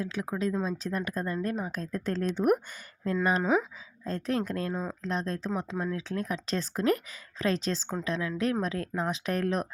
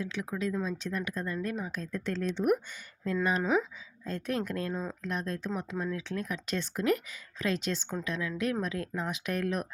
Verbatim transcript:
ఇంట్లో కూడా ఇది మంచిదంట కదండి, నాకైతే తెలీదు, విన్నాను. అయితే ఇంక నేను ఇలాగైతే మొత్తం అన్నిటిని కట్ చేసుకుని ఫ్రై చేసుకుంటానండి. మరి నా స్టైల్లో